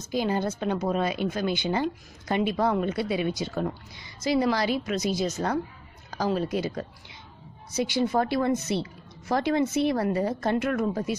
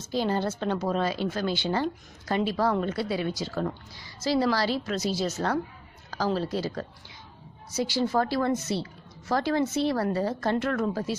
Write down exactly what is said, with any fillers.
என்ன அரெஸ்ட் பண்ண போகிற இன்ஃபர்மேஷனை கண்டிப்பாக அவங்களுக்கு தெரிவிச்சிருக்கணும். ஸோ இந்த மாதிரி ப்ரொசீஜர்ஸ்லாம் அவங்களுக்கு இருக்குது. Section forty one C forty one C வந்து கண்ட்ரோல் ரூம் பற்றி